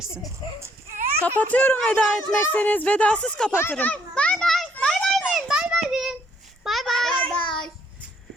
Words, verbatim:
Kapatıyorum veda etmezseniz. Vedasız kapatırım. Bay bay. Bay bay deyin. Bay bay deyin. Bay bay.